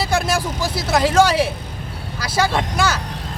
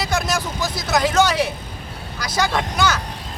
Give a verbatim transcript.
करण्यास उपस्थित राहिलो आहे. अशा घटना